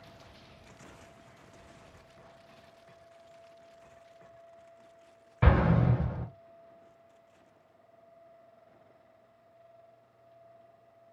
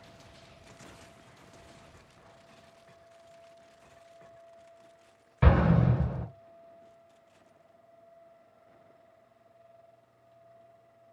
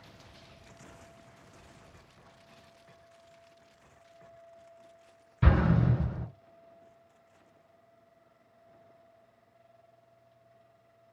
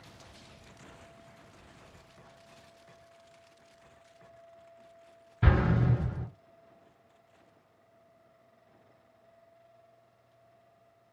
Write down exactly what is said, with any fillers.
(no speech)